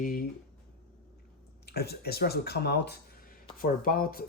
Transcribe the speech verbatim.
the espresso come out for about